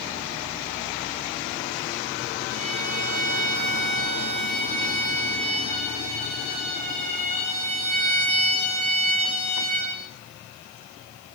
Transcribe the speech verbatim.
(no speech)